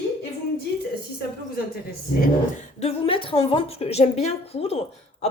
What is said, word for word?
Et vous me dites si ça peut vous intéresser de vous mettre en vente, parce que j'aime bien coudre.